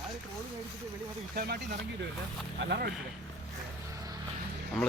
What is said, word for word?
നമ്മൾ